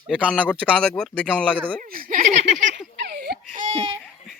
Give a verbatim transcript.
এ কান্না করছে, কাঁদা একবার দেখি কেমন লাগে তোকে।